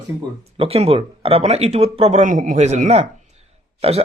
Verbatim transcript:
লখিমপুৰ লখিমপুৰ আৰু আপোনাৰ ইউটিউবত প্ৰগ্ৰাম হৈ আছিল না তাৰপিছত